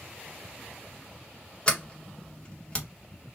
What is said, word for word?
(no speech)